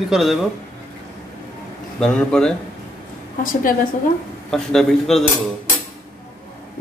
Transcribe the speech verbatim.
কি করা যাবে বানানোর পরে পাঁচশো টাকা বেচো না পাঁচশো টাকা বিক্রি করা যাবে